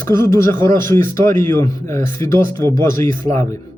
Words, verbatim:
Скажу дуже хорошу історію, свідоцтво Божої слави.